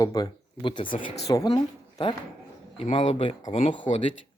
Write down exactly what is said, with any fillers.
Мало би бути зафіксовано, так? І мало би, а воно ходить.